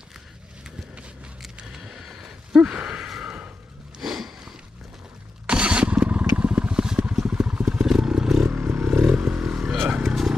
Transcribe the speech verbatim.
Whew.